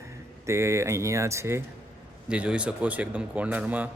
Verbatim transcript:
તે અહીંયા છે, જે જોઈ શકો છો એકદમ કોર્નરમાં.